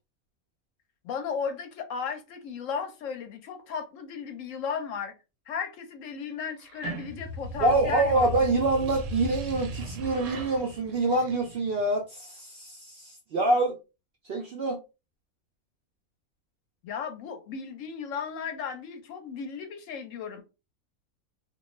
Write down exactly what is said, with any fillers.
Bana oradaki ağaçtaki yılan söyledi. Çok tatlı dilli bir yılan var. Herkesi deliğinden çıkarabilecek Ya potansiyel Allah, var. ben yılandan iğreniyorum, tiksiniyorum, bilmiyor musun? Bir de yılan diyorsun ya. Tıs. Ya çek şunu. Ya bu bildiğin yılanlardan değil, çok dilli bir şey diyorum.